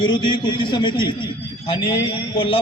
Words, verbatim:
विरोधी कृती समिती आणि कोल्हापूर